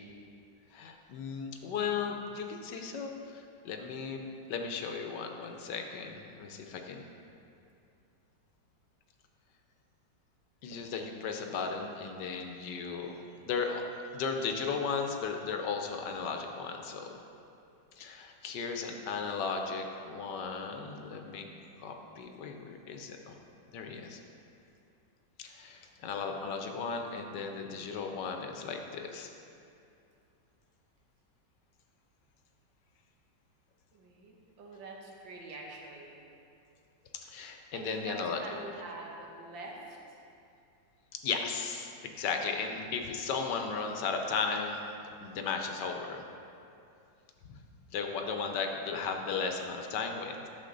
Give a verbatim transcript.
Mm, well, you can say so. Let me let me show you one one second. Let me see if I can. It's just that you press a button and then you they're they're digital ones, but they're also analogic ones. So here's an analogic one. Let me copy. Wait, where is it? Oh, there he is. An analogic one, and then the digital one is like this. Oh, that's pretty actually. And then the analogic. Yes, exactly. And if someone runs out of time, the match is over. The, one- the one that have the less amount of time wins.